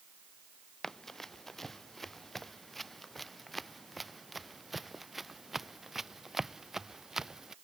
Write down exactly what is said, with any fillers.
(no speech)